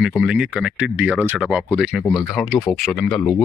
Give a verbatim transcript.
को मिलेंगे। Connected D R L setup आपको देखने को मिलता है और जो वोक्सवैगन का लोगो